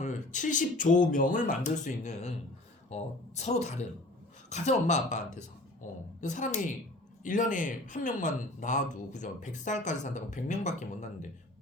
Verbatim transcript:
칠십조 명을 만들 수 있는 어, 서로 다른 같은 엄마 아빠한테서 어, 사람이 일 년에 한 명만 낳아도 그죠? 백 살까지 산다고 백 명밖에 못 낳는데